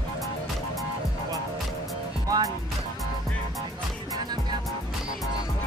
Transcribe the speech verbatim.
One.